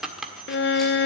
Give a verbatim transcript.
Mm.